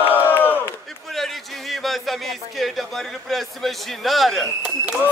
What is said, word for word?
E por ali de rimas, a minha esquerda, barulho pra cima, Ginara.